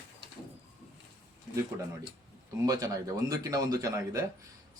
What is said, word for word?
ಇದು ಕೂಡ ನೋಡಿ ತುಂಬ ಚೆನ್ನಾಗಿದೆ, ಒಂದಕ್ಕಿಂತ ಒಂದು ಚೆನ್ನಾಗಿದೆ.